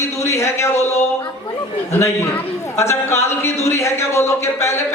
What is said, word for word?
की दूरी है क्या बोलो? नहीं है। अच्छा काल की दूरी है क्या बोलो? कि पहले